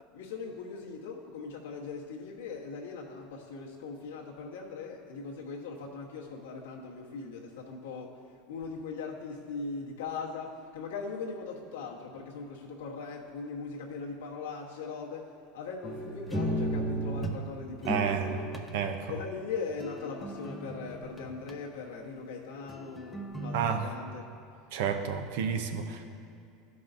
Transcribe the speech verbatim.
Mi sono incuriosito, ho cominciato a leggere questi libri e da lì è nata una passione sconfinata per De André e di conseguenza l'ho fatto anche io ascoltare tanto a mio figlio ed è stato un po' uno di quegli artisti di casa che magari io venivo da tutt'altro perché sono cresciuto con rap, quindi musica piena di parolacce, robe, avendo un figlio in casa cercavo di trovare qualcosa di più. Eh, ecco. E da lì è nata la passione per, per De André, per Rino Gaetano, ah, certo, fighissimo.